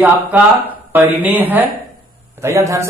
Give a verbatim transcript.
आपका परिमेय है, बताइए ध्यान से।